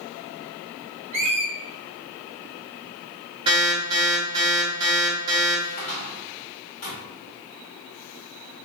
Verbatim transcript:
(no speech)